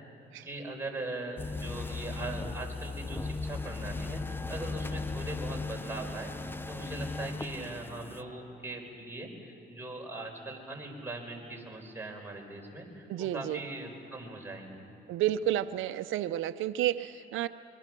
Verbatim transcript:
कि अगर अ, जो ये आ आजकल की जो शिक्षा प्रणाली है, अगर उसमें थोड़े बहुत बदलाव आए, तो मुझे लगता है कि अ, हम लोगों के लिए जो आजकल अनएम्प्लॉयमेंट की समस्या है हमारे देश में, वो जी, जी। काफ़ी कम हो जाएँगी। बिल्कुल, आपने सही बोला क्योंकि अ